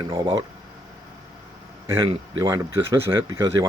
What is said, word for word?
didn't know about. And they wound up dismissing it because they